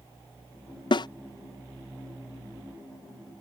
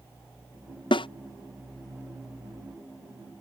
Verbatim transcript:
(no speech)